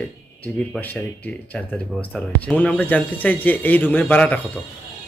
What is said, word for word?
টিভির পাশে আরেকটি চার্জারের ব্যবস্থা রয়েছে। এখন আমরা জানতে চাই যে এই রুমের ভাড়াটা কত।